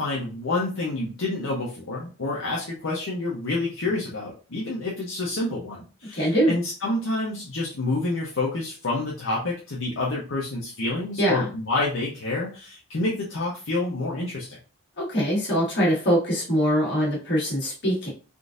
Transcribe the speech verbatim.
Find one thing you didn't know before, or ask a question you're really curious about, even if it's a simple one. Can do. And sometimes just moving your focus from the topic to the other person's feelings or Yeah. why they care can make the talk feel more interesting. Okay, so I'll try to focus more on the person speaking.